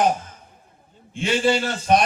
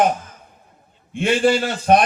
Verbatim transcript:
ఏదైనా